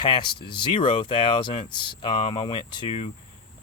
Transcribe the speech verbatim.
past zero thousandths, um, I went to